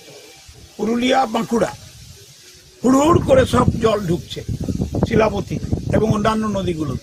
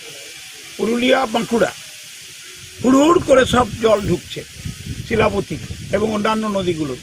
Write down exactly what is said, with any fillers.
পুরুলিয়া বাঁকুড়া হুড় হুড় করে সব জল ঢুকছে শিলাবতী এবং অন্যান্য নদীগুলো।